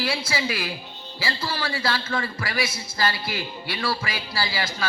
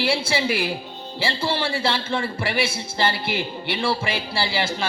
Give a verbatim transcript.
ఏంచండి, ఎంతో మంది దాంట్లోనికి ప్రవేశించడానికి ఎన్నో ప్రయత్నాలు చేస్తున్నారు.